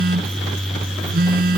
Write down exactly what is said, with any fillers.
(no speech)